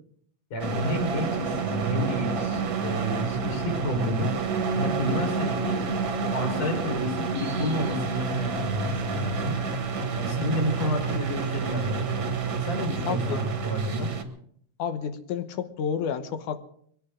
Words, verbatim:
There are many cases in which specific problems that university or certain institute Kesinlikle bu konu hakkında görüşecekler. Sen de düşünüyorsun? Abi dediklerin çok doğru yani çok haklı.